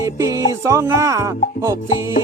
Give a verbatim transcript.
ปีสองห้าหกสี่